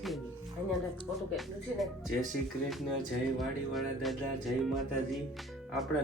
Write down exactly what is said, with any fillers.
જય શ્રી કૃષ્ણ, જય વાડીવાળા દાદા, જય માતાજી. આપણા